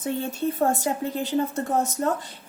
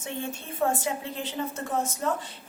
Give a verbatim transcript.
सो ये थी first application of the Gauss law.